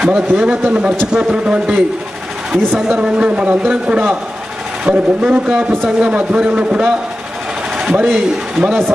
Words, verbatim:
మన దేవతలను మర్చిపోతున్నటువంటి ఈ సందర్భంలో మనందరం కూడా మరి మున్నూరు కాపు సంఘం ఆధ్వర్యంలో కూడా మరి మన